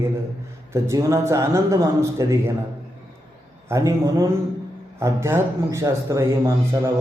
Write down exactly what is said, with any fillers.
गेलं तर जीवनाचा आनंद माणूस कधी घेणार. आणि म्हणून अध्यात्मशास्त्र हे माणसाला